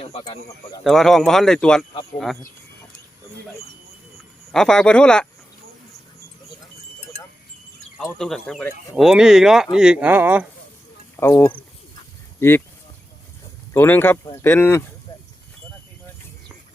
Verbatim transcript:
ประกันครับประกันแต่ว่าทองบ่ทันได้ตรวจครับผมเอาฝากเบอร์โทรละเอาตู้หนังทั้งไปเลยโอ้มีอีกเนาะมีอีกเอาเอาเอาอีกตัวหนึ่งครับเป็น